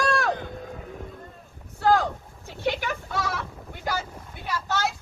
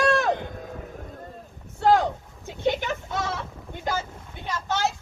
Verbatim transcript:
So, to kick us off, we've got, we've got five